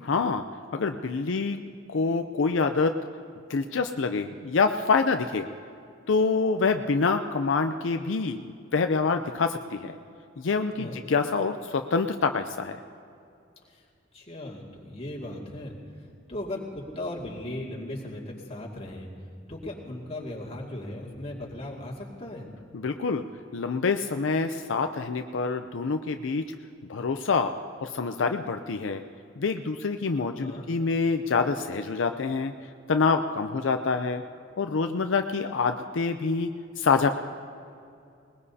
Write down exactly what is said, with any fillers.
हाँ, अगर बिल्ली को कोई आदत दिलचस्प लगे या फ़ायदा दिखे, तो वह बिना कमांड के भी वह व्यवहार दिखा सकती है। यह उनकी हुँ। जिज्ञासा और स्वतंत्रता का हिस्सा है। अच्छा, तो ये बात है। तो अगर कुत्ता और बिल्ली लंबे समय तक साथ रहें, तो क्या उनका व्यवहार जो है उसमें बदलाव आ सकता है? बिल्कुल, लंबे समय साथ रहने पर दोनों के बीच भरोसा और समझदारी बढ़ती है। वे एक-दूसरे की हाँ। मौजूदगी में ज़्यादा सहज हो जाते हैं, तनाव कम हो जाता है और रोज़मर्रा की आदतें भी साझा